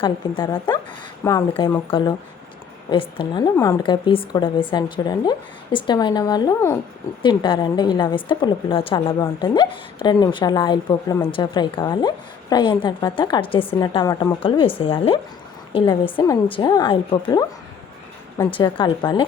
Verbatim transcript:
కలిపిన తర్వాత మామిడికాయ ముక్కలు వేస్తున్నాను. మామిడికాయ పీస్ కూడా వేసాను చూడండి. ఇష్టమైన వాళ్ళు తింటారండి. ఇలా వేస్తే పుల్ల పుల్లగా చాలా బాగుంటుంది. రెండు నిమిషాలు ఆయిల్ పోపులో మంచిగా ఫ్రై కావాలి. ఫ్రై అయిన తర్వాత కట్ చేసిన టమాటా ముక్కలు వేసేయాలి. ఇలా వేసి మంచిగా ఆయిల్ పోపులో మంచిగా కలపాలి.